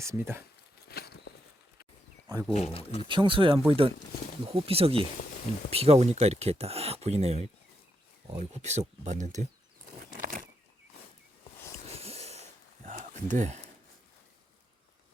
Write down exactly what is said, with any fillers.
있습니다. 아이고, 평소에 안 보이던 호피석이 비가 오니까 이렇게 딱 보이네요. 어, 호피석 맞는데? 야, 근데